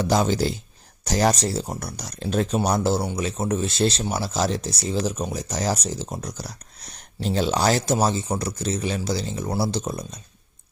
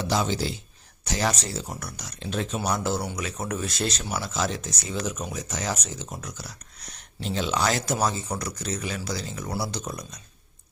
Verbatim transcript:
தாவீதை தயார் செய்து கொண்டிருந்தார். இன்றைக்கும் ஆண்டவர் உங்களை கொண்டு விசேஷமான காரியத்தை செய்வதற்கு உங்களை தயார் செய்து கொண்டிருக்கிறார். நீங்கள் ஆயத்தமாகி கொண்டிருக்கிறீர்கள் என்பதை நீங்கள் உணர்ந்து கொள்ளுங்கள்.